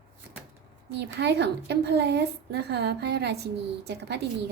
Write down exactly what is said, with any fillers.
มีไพ่ของ Empress นะคะไพ่ราชินีจักรพรรดินี